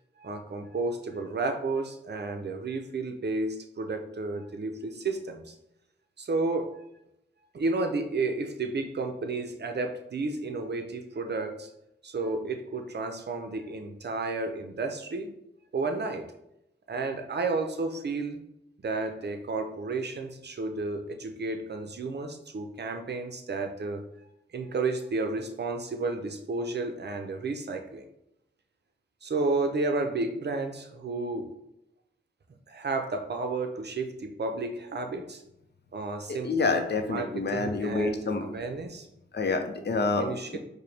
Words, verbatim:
uh, compostable wrappers, and refill based product uh, delivery systems. So, you know the if the big companies adapt these innovative products, so it could transform the entire industry overnight. And I also feel that uh, corporations should uh, educate consumers through campaigns that uh, encourage their responsible disposal and recycling. So there are big brands who have the power to shift the public habits uh, simply Yeah, through definitely, man. marketing You made and some, awareness uh, yeah, uh, initiatives.